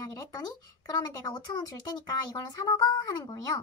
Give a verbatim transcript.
이야기를 했더니 그러면 내가 오천 원 줄 테니까 이걸로 사 먹어 하는 거예요.